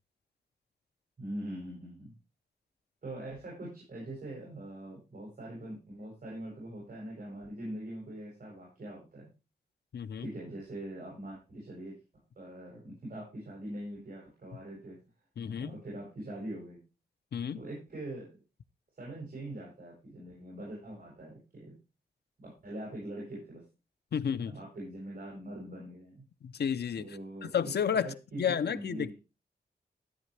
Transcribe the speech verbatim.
हम्म हम्म, हम्म, हम्म। तो ऐसा कुछ जैसे अ, बहुत सारे बन, बहुत सारी मर्तबा होता है ना कि हमारी जिंदगी में कोई ऐसा वाकया होता है। हम्म। ठीक है, जैसे आप मान के चलिए आप, अ, आपकी शादी नहीं हुई थी, आप कवारे थे हम्म। और फिर आपकी शादी हो गई। हम्म। तो एक सडन चेंज आता है आपकी जिंदगी में, बदलाव आता है कि पहले आप एक लड़के थे बस, हम्म। अब आप एक जिम्मेदार मर्द बन गए हैं। जी जी जी। तो तो सबसे बड़ा उस टाइप की क्या है कुछ ना कि जी। देख